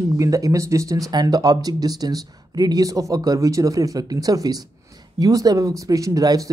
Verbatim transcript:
between the image distance and the object distance radius of a curvature of reflecting surface. Use the above expression derives